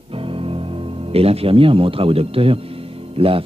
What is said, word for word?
Et l'infirmière montra au docteur la